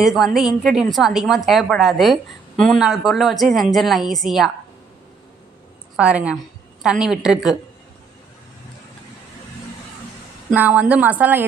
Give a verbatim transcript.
இதுக்கு வந்து இன்க்ரீடியன்ஸும் அதிகமாக தேவைப்படாது. மூணு நாலு பொருளை வச்சு செஞ்சிடலாம் ஈஸியாக. பாருங்கள், தண்ணி விட்டுருக்கு. நான் வந்து மசாலா